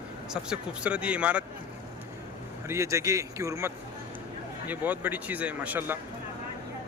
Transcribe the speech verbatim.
सबसे खूबसूरत ये इमारत और ये जगह की हुर्मत, ये बहुत बड़ी चीज़ है माशाल्लाह।